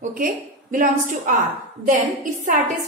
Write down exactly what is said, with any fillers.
okay, belongs to R, then it satisfies